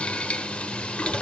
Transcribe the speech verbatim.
(no speech)